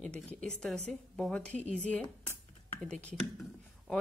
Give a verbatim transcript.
ये देखिए इस तरह से बहुत ही इजी है, ये देखिए। और